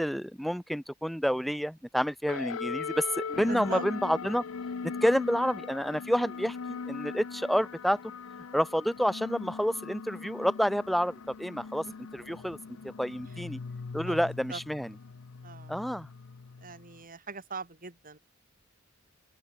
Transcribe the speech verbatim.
ممكن تكون دولية نتعامل فيها بالإنجليزي، بس بيننا وما بين بعضنا نتكلم بالعربي. أنا أنا في واحد بيحكي إن الHR بتاعته رفضته عشان لمّا خلّص الinterview رَد عليها بالعربي. طب إيه ما خلاص الinterview خلص، أنتِ قيّمتيني، تقول له لأ ده مش بالضبط. مهني. آه. آه. يعني حاجة صعبة جدًا.